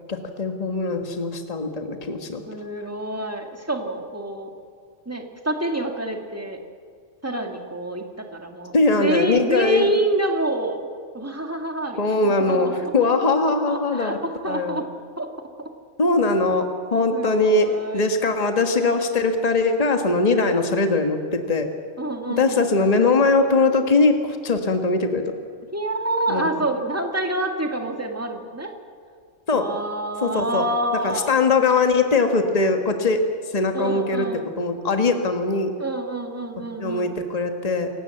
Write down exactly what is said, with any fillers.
逆転ホームランしましたみたいな気持ちだった。すごい。しかもこうね、二手に分かれてさらにこういったからもう全員全員がもうわーそうなのわはははだったよ。そうなの本当に。でしかも私が推してるふたりがそのにだいのそれぞれ乗ってて、うんうん、私たちの目の前を通るときにこっちをちゃんと見てくれた。いやー、うん、あそう反対側っていう可能性もあるもんね。そうそうそうそうだからスタンド側に手を振ってこっち背中を向けるってこともありえたのに、こっちを向いてくれて。